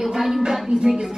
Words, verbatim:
Why you got these niggas